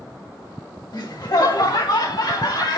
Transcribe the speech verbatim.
(no speech)